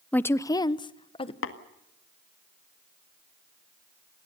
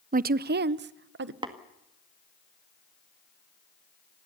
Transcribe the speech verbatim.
My two hands are the